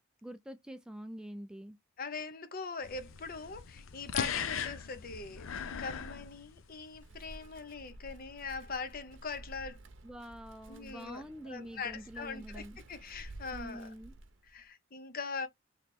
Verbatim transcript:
గుర్తొచ్చే సాంగేంటి? అదెందుకో ఎప్పుడూ ఈ పాటే గుర్తొస్తది. కమ్మని ఈ ప్రేమ లేఖనే ఆ పాటెందుకో అట్లా వావ్! హ్మ్. బావుంది మీ నడుస్తా గొంతులో ఉంటది. వినడం. ఆ! హ్మ్. ఇంకా